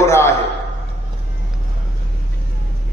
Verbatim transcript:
हो रहा है।